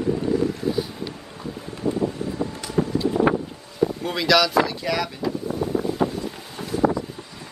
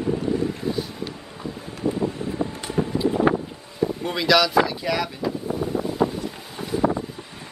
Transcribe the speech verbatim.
Moving down to the cabin.